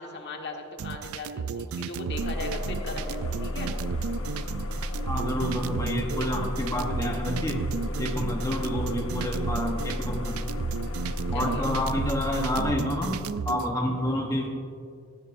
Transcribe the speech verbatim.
सामान ला सकते हो, कहाँ से जा सकते हो, चीज़ों को देखा जाएगा फिर करा जाएगा। ठीक है, हाँ जरूर दोस्तों भाई, ये पूरा आपकी बात ध्यान रखिए, देखो मैं जरूर देखो पूरे एक और तो आप इधर आ रहे हो, अब हम दोनों की